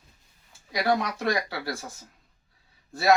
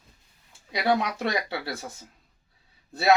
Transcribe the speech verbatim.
এটা মাত্র একটা ড্রেস আছে যে